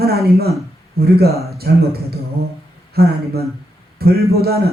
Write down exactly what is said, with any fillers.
하나님은 우리가 잘못해도 하나님은 벌보다는